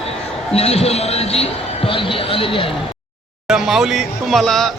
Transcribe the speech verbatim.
ज्ञानेश्वर महाराजांची पालखी आलेली आहे. माऊली, तुम्हाला